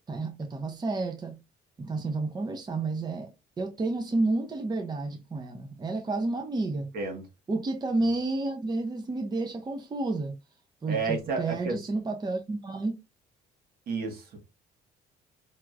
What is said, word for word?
tá? Eu estava certa. Então, assim, vamos conversar, mas é, eu tenho, assim, muita liberdade com ela. Ela é quase uma amiga. Entendo. O que também, às vezes, me deixa confusa, É, porque isso é a que- perde-se no papel de mãe. isso.